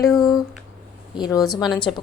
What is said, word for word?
hello, ఈరోజు మనం చెప్పు